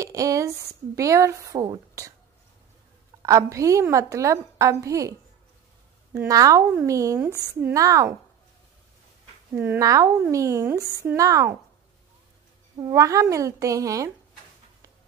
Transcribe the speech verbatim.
is barefoot. अभी मतलब अभी. Now means now. Now means now. वहाँ मिलते हैं.